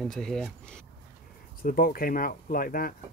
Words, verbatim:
into here. So the bolt came out like that.